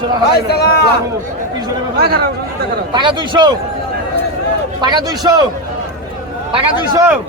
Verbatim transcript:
টাকা দুইশো টাকা দুইশো টাকা দুইশো